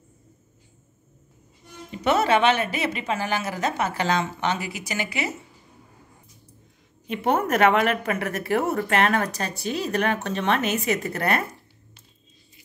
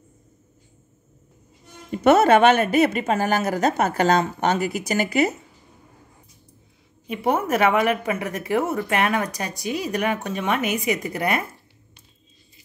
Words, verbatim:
இப்போது ரவா லட்டு எப்படி பண்ணலாங்கிறத பார்க்கலாம் வாங்க கிச்சனுக்கு. இப்போது இந்த ரவா லட்டு பண்ணுறதுக்கு ஒரு பேனை வச்சாச்சு. இதில் நான் கொஞ்சமாக நெய் சேர்த்துக்கிறேன்.